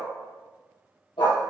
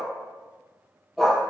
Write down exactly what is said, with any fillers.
(no speech)